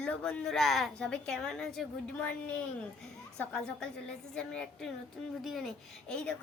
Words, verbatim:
Hello বন্ধুরা, সবাই কেমন আছে? Good morning. সকাল সকাল চলে এসেছি আমি একটা নতুন ভিডিও নিয়ে। এই দেখো